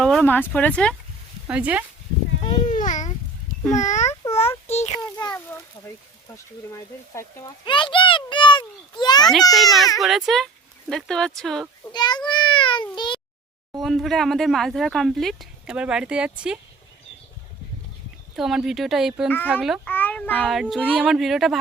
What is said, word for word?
বড় বড় মাছ পড়েছে ওই যে মা ও কি খাবো সবাই কষ্ট করে মাছ ধরে চারটে মাছ অনেকটাই মাছ পড়েছে দেখতে পাচ্ছো বন্ধুরা আমাদের মাছ ধরা কমপ্লিট এবার বাড়িতে যাচ্ছি তো আমার ভিডিওটা এই পর্যন্ত থাকলো আর যদি আমার ভিডিওটা